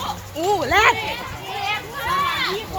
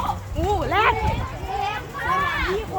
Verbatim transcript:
อู้แรก